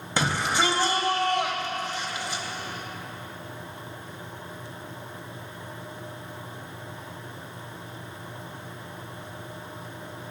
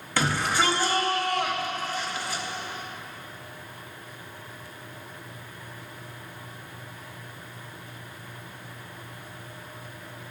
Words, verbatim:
(no speech)